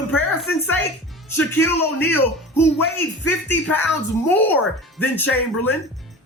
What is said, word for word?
comparison's sake, Shaquille O'Neal, who weighed fifty pounds more than Chamberlain,